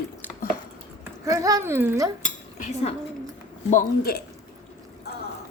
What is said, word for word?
해삼이 있네? 해삼 멍게